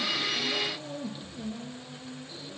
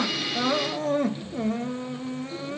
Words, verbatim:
(no speech)